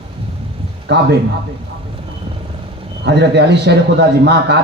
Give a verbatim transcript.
काबिल हजरत अली शेर खुदा जी माँ